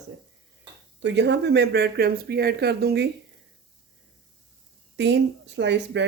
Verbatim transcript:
से। तो यहाँ पे मैं ब्रेड क्रम्स भी ऐड कर दूँगी, तीन स्लाइस ब्रेड